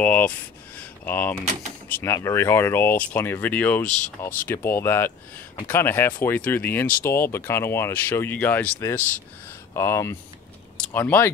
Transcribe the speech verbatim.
off. Um, it's not very hard at all. There's plenty of videos. I'll skip all that. I'm kind of halfway through the install, but kind of want to show you guys this. Um, on my